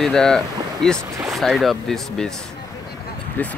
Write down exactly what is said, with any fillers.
The east side of this beach. This